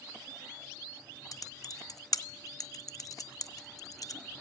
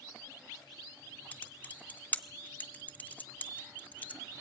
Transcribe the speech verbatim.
(no speech)